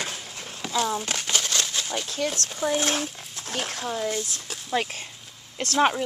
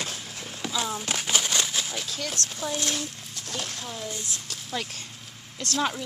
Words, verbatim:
um, like kids playing, because like it's not really